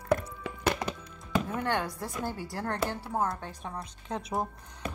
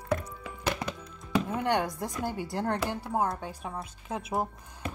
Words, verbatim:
Who knows? This may be dinner again tomorrow based on our schedule.